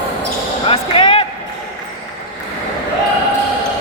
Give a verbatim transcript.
Basket!